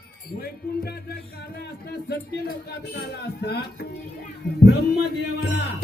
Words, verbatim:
वैकुंठाचा काला असता, सत्य लोकात काला असता. ब्रह्मदेवाला